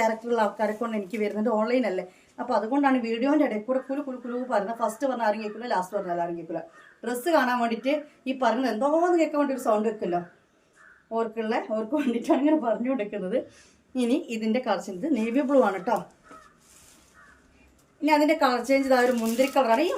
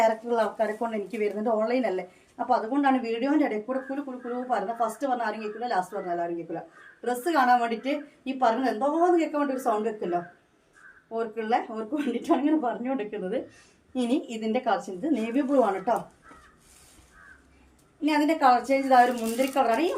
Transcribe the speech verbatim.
ക്യാരക്ടറുള്ള ആൾക്കാരെ കൊണ്ട് എനിക്ക് വരുന്നുണ്ട്, ഓൺലൈൻ അല്ലേ. അപ്പോൾ അതുകൊണ്ടാണ് വീഡിയോൻ്റെ ഇടയിൽ കൂടെ കുലു കുലു കുലു പറയുന്നത്. ഫസ്റ്റ് പറഞ്ഞാൽ ആരും കേൾക്കില്ല, ലാസ്റ്റ് പറഞ്ഞാൽ ആരും കേൾക്കില്ല. ഡ്രസ്സ് കാണാൻ വേണ്ടിയിട്ട് ഈ പറഞ്ഞത് എന്തോന്ന് കേൾക്കാൻ വേണ്ടി ഒരു സൗണ്ട് വെക്കില്ല, ഓർക്കുള്ള ഓർക്ക് വേണ്ടിയിട്ടാണ് ഇങ്ങനെ പറഞ്ഞു കൊടുക്കുന്നത്. ഇനി ഇതിൻ്റെ കളർ ചേഞ്ച് നേവി ബ്ലൂ ആണ് കേട്ടോ. ഇനി അതിൻ്റെ കളർ ചേഞ്ച് ഇതാ ഒരു മുന്തിരി കളറാണ്.